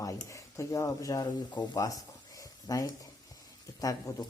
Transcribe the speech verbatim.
То я обжарую ковбаску, знаєте, і так буду